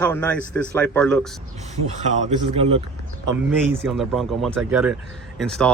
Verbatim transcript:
how nice this light bar looks. Wow, this is gonna look amazing on the Bronco once I get it installed.